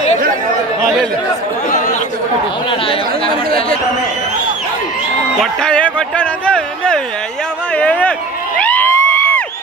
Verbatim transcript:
కొట్ట ఏ కొట్టాడు అంతే అయ్యామా ఏ